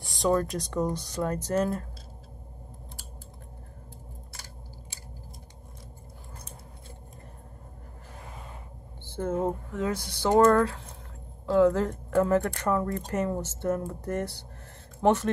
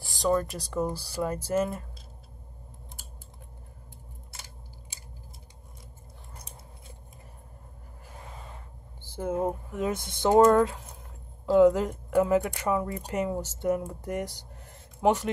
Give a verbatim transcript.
The sword just goes, slides in. So there's the sword. Uh, the uh, Megatron repaint was done with this. Mostly